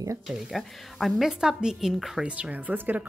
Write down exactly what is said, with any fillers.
Yeah, there you go. I messed up the increased rounds. Let's get a